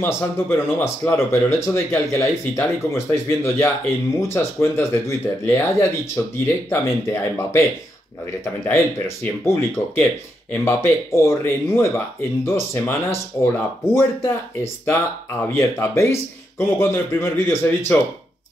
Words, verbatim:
más alto pero no más claro, pero el hecho de que Al-Khelaifi, tal y como estáis viendo ya en muchas cuentas de Twitter, le haya dicho directamente a Mbappé, no directamente a él, pero sí en público, que Mbappé o renueva en dos semanas o la puerta está abierta. ¿Veis? Como cuando en el primer vídeo os he dicho